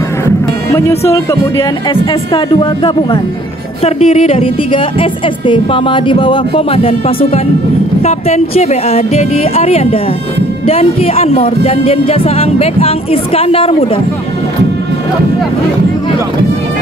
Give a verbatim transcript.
Menyusul kemudian S S K dua gabungan, terdiri dari tiga S S T Pama di bawah Komandan Pasukan Kapten C B A Dedi Arianda dan Ki Anmor dan Denjasaang Bekang Iskandar Muda.